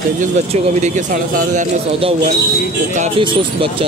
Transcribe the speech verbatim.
जिस बच्चों का भी देखिए साढ़े सात हज़ार में सौदा हुआ है वो काफ़ी सुस्त बच्चा